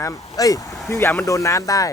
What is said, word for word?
น้ำเอ้ยพี่อย่างมันโดนน้ำได้